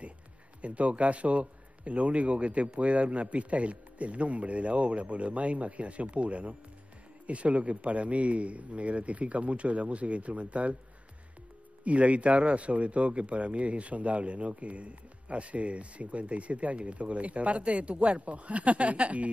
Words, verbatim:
existe. En todo caso, lo único que te puede dar una pista es el, el nombre de la obra, por lo demás es imaginación pura, ¿no? Eso es lo que para mí me gratifica mucho de la música instrumental. Y la guitarra, sobre todo, que para mí es insondable, ¿no? Que hace cincuenta y siete años que toco la guitarra. Es parte de tu cuerpo. Sí, y